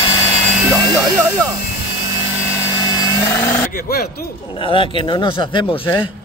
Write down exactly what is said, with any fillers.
Mira, mira, mira, mira. ¿A qué juegas tú? Nada, que no nos hacemos, ¿eh?